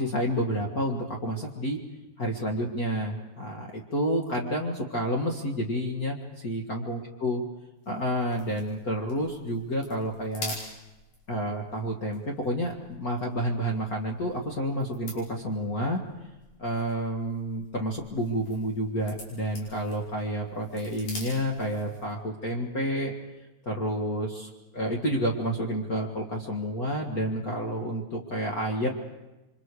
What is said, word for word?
Sisain beberapa untuk aku masak di hari selanjutnya. Ah, itu kadang suka lemes sih jadinya si kangkung itu heeh, dan terus juga kalau kayak, eee, tahu tempe pokoknya maka bahan-bahan makanan tuh aku selalu masukin kulkas semua, mmm, termasuk bumbu-bumbu juga dan kalau kayak proteinnya kayak tahu tempe, terus, eee, itu juga aku masukin ke kulkas semua dan kalau untuk kayak ayam